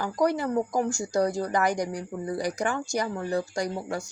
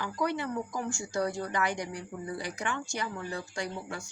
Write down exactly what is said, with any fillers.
អង្គុយនៅមុខកុំព្យូទ័រយួរដៃដែលមានពន្លឺអេក្រង់ជះមកលើផ្ទៃមុខដ៏